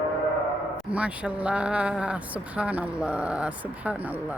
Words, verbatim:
মাশাআল্লাহ, সুবহানাল্লাহ, সুবহানাল্লাহ।